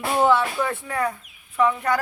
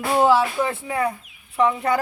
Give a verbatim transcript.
বন্ধু আর কইস না, সংসার